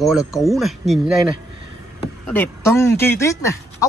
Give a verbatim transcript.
Gọi là cũ này, nhìn đây này, nó đẹp từng chi tiết nè, ốc